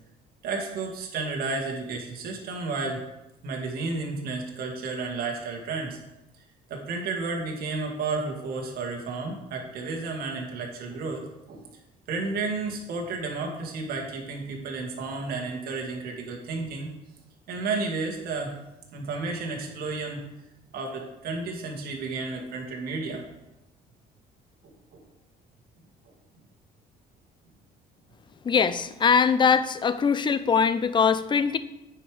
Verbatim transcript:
Textbooks standardized education system while magazines influenced culture and lifestyle trends. The printed word became a powerful force for reform, activism, and intellectual growth. Printing supported democracy by keeping people informed and encouraging critical thinking. In many ways, the information explosion of the twentieth century began with printed media. Yes, and that's a crucial point because printing